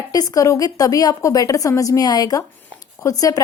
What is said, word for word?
Practice करोगे तभी आपको बेटर समझ में आएगा। खुद से